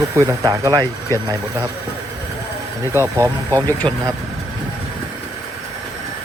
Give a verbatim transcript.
ลูกปืนต่างๆก็ไล่เปลี่ยนใหม่หมดนะครับอันนี้ก็พร้อมพร้อมยกชนนะครับ